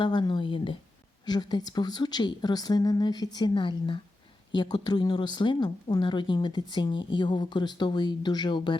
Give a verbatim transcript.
Флавоноїди. Жовтець повзучий – рослина неофіційна. Як отруйну рослину у народній медицині його використовують дуже обережно.